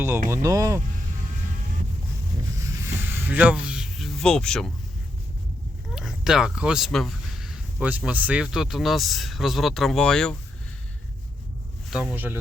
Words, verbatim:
Воно я в общем. Так, ось ми ось масив. Тут у нас розворот трамваїв. Там уже